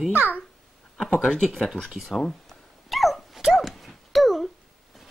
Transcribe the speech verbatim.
A pokaż, gdzie kwiatuszki są? Tu, tu, tu.